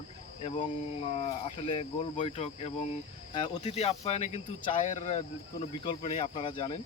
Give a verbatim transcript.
এবং আসলে গোল বৈঠক এবং অতিথি আপ্যায়নে কিন্তু চায়ের কোনো বিকল্প নেই, আপনারা জানেন।